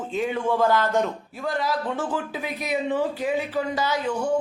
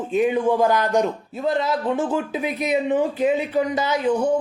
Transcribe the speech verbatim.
ಹೇಳುವವರಾದರು. ಇವರ ಗುಣುಗುಟ್ಟುವಿಕೆಯನ್ನು ಕೇಳಿಕೊಂಡ ಯೆಹೋವನು